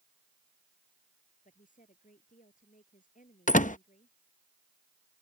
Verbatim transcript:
But he said a great deal to make his enemies angry.